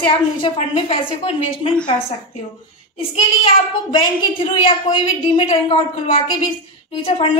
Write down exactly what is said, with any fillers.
से आप mutual fund में पैसे को इन्वेस्टमेंट कर सकते हो। इसके लिए आपको बैंक के थ्रू या कोई भी डीमेट अकाउंट खुलवा के भी म्यूचुअल फंड